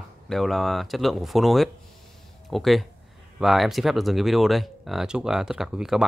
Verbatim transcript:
đều là chất lượng của Phono hết. Ok. Và em xin phép được dừng cái video đây. À, chúc à, tất cả quý vị các bạn